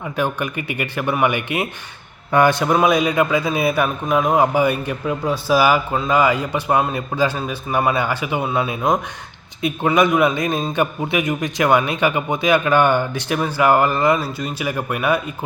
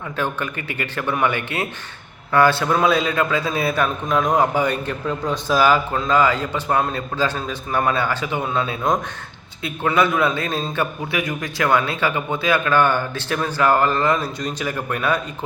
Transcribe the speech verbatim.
అంటే ఒక్కరికి టికెట్ శబరిమలకి. శబరిమల వెళ్ళేటప్పుడు అయితే నేనైతే అనుకున్నాను, అబ్బా ఇంకెప్పుడెప్పుడు వస్తుందా కొండ, అయ్యప్ప స్వామిని ఎప్పుడు దర్శనం చేసుకుందామనే ఆశతో ఉన్నాను నేను. ఈ కొండలు చూడండి, నేను ఇంకా పూర్తిగా చూపించేవాడిని, కాకపోతే అక్కడ డిస్టర్బెన్స్ రావాల నేను చూపించలేకపోయినా. ఈ